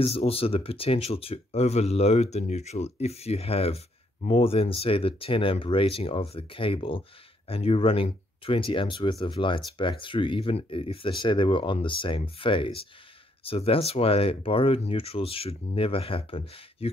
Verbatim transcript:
is also the potential to overload the neutral if you have more than, say, the ten amp rating of the cable and you're running twenty amps worth of lights back through, even if they say they were on the same phase. So that's why borrowed neutrals should never happen. You